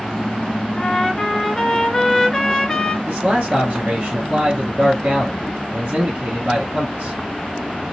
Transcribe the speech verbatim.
This last observation applied to the dark alley, and is indicated by the compass.